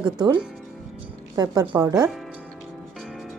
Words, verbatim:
மிளகுத்தூள், pepper powder,